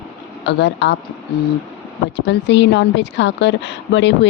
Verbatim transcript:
अगर आप बचपन से ही नॉनवेज खाकर बड़े हुए